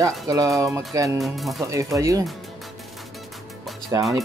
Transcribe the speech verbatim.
Tak, kalau makan masak air fryer sekarang ni